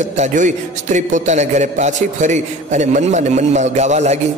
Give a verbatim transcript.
જોઈ સ્ત્રી પોતાના ઘરે પાછી ફરી અને મનમાં ને મનમાં ગાવા લાગી,